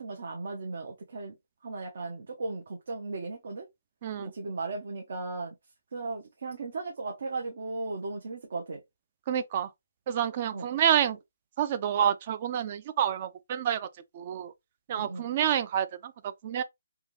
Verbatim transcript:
같은 거 잘 안 맞으면 어떻게 하나 약간 조금 걱정되긴 했거든? 근데 응. 지금 말해보니까 그냥, 그냥 괜찮을 것 같아가지고 너무 재밌을 것 같아. 그니까. 그래서 난 그냥 어. 국내 여행, 사실 너가 저번에는 휴가 얼마 못 뺀다 해가지고, 그냥 아, 음. 국내 여행 가야 되나? 나 국내